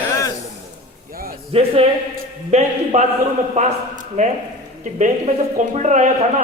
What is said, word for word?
जैसे बैंक की बात करूं मैं पास में कि बैंक में जब कंप्यूटर आया था ना